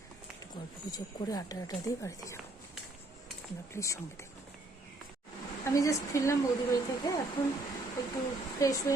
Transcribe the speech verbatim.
গল্প গুজব করে আটা আটা দিয়ে বাড়িতে যাবো। তোমরা প্লিজ সঙ্গে দেখো। আমি জাস্ট ফিরলাম বৌদি বাড়ি থেকে, এখন একটু ফ্রেশ হয়ে